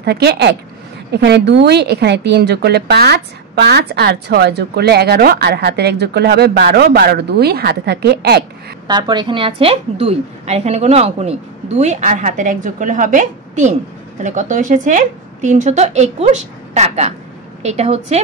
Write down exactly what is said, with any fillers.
থাকে এক। এখানে দুই, এখানে তিন যোগ করলে পাঁচ, পাঁচ আর ছয় যোগ করলে এগারো, আর হাতের এক যোগ করলে হবে বারো, বারোর দুই, হাতে থাকে এক। তারপর এখানে আছে দুই, আর এখানে কোনো অঙ্ক নেই। দুই আর হাতের এক যোগ করলে হবে তিন, তাহলে কত এসেছে? তিনশত একুশ টাকা। এটা হচ্ছে